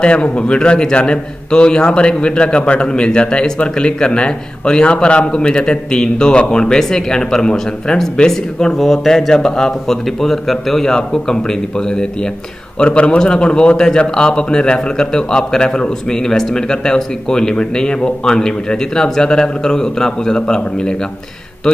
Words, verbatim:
हम विड्रॉ की जानिब तो यहाँ पर एक विड्रॉ का बटन मिल जाता है, इस पर क्लिक करना है और यहाँ पर आपको मिल जाते हैं तीन दो account, basic and promotion. Friends basic account वो होता है जब आप खुद डिपॉजिट करते हो या आपको कंपनी डिपॉजिट देती है, और प्रमोशन अकाउंट वो होता है जब आप अपने रेफरल करते हो, आपका रेफरल उसमें इन्वेस्टमेंट करता है, उसकी कोई लिमिट नहीं है, वो अनलिमिटेड है, जितना आप ज्यादा रेफरल करोगे उतना आपको ज्यादा प्रॉफिट मिलेगा।